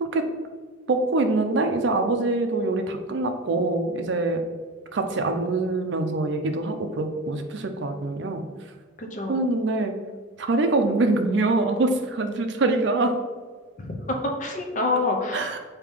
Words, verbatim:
그렇게 먹고 있는데 이제 아버지도 요리 다 끝났고 이제 같이 앉으면서 얘기도 하고 그러고 싶으실 거 아니에요. 그죠. 그랬는데 자리가 없는 거예요. 아버지가 앉을 자리가. 아,